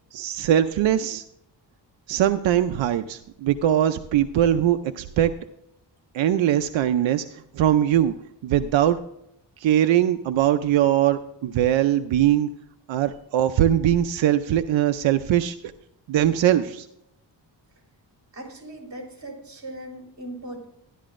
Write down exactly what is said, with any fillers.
Selfless sometimes hides because people who expect endless kindness from you without caring about your well being are often being selfle- uh, selfish themselves. Actually, that's such an important